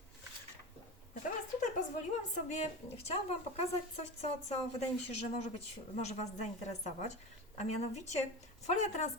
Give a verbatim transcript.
Natomiast tutaj pozwoliłam sobie, chciałam Wam pokazać coś, co, co wydaje mi się, że może być, może Was zainteresować, a mianowicie folia transparentna